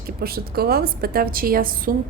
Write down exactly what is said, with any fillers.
Пошуткував, спитав, чи я з сумки.